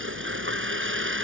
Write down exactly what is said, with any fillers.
(no speech)